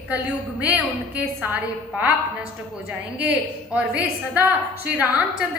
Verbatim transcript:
कलयुग में उनके सारे पाप नष्ट हो जाएंगे और वे सदा श्री रामचंद्र